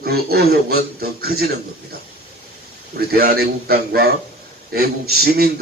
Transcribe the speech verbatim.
그 의혹은 더 커지는 겁니다. 우리 대한애국당과 애국 시민들